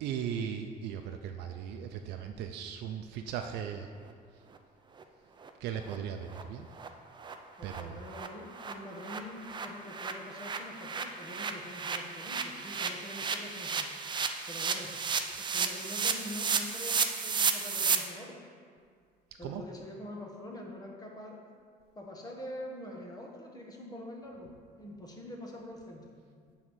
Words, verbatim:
Y, y yo creo que el Madrid efectivamente es un fichaje que le podría venir bien, pero ¿cómo? Porque se ve como el Barcelona, no eran capaz para pasar de una línea a otra, tiene que ser un volumen largo, imposible pasar por el centro.